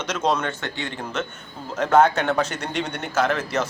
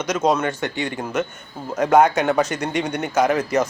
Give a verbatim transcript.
അതൊരു combination set ചെയ്തിരിക്കുന്നത് black തന്നെ, പക്ഷേ ഇതിൻ്റെയും ഇതിൻ്റെയും കര വ്യത്യാസം